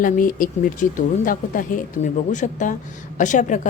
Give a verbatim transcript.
मी एक मिरची तोडून दाखवत आहे, तुम्ही बघू शकता अशा प्रकारे